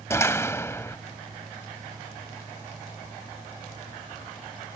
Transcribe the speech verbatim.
(no speech)